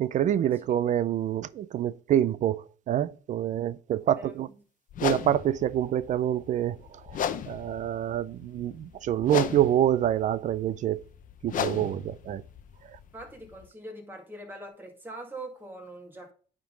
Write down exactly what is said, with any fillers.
incredibile come, come tempo, eh? Come, cioè il fatto che una parte sia completamente uh, cioè non piovosa e l'altra invece più piovosa. Eh. Infatti ti consiglio di partire bello attrezzato con un, giac